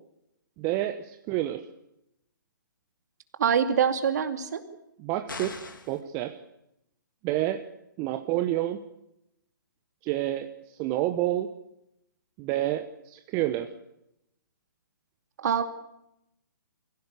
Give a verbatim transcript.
The squealer. A'yı bir daha söyler misin? Boxer, boxer. B. Napolyon. C. Snowball. D. Squealer. A.